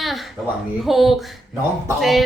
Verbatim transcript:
ระหว่างนี้หกน้องต่อ